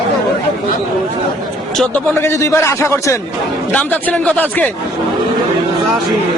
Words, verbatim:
চোদ্দ পনেরো কেজি দুইবার আশা করছেন, দাম চাচ্ছিলেন কত আজকে?